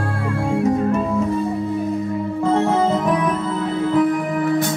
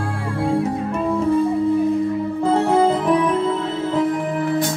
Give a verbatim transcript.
(no speech)